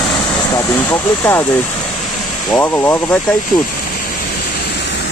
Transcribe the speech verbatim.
Tá bem complicado aí. Logo, logo vai cair tudo.